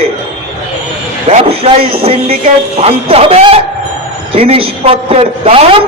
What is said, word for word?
ব্যবসায়ী সিন্ডিকেট ভাঙতে হবে, জিনিসপত্রের দাম